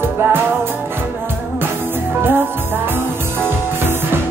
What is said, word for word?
about